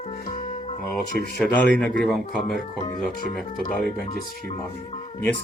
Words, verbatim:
No oczywiście dalej nagrywam kamerką i zobaczymy, jak to dalej będzie z filmami. Nie